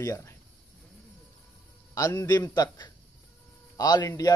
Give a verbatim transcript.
अंतिम तक all India